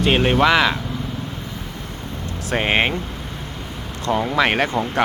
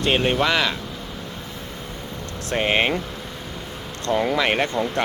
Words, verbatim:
เจนเลยว่าแสงของใหม่และของเก่า